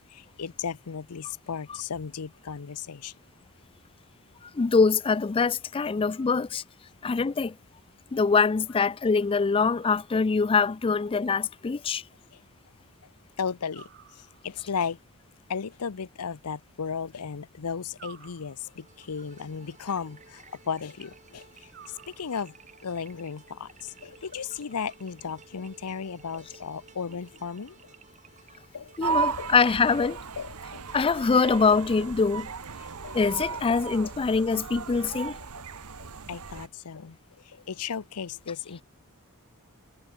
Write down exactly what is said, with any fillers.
It definitely sparked some deep conversation. Those are the best kind of books, aren't they? The ones that linger long after you have turned the last page. Totally. It's like a little bit of that world and those ideas became I mean become a part of you. Speaking of lingering thoughts, did you see that new documentary about uh, urban farming? You know, I haven't. I have heard about it though. Is it as inspiring as people say? I thought so. It showcased this